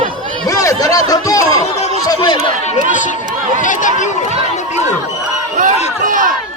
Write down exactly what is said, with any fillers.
Ви заради того, що ви вирішили, нехай доб'ють, нехай доб'ють.